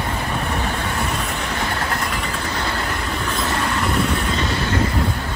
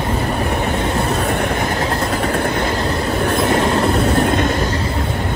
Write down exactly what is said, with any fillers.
(no speech)